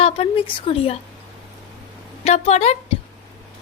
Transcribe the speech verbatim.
आपण मिक्स करूया. आता परत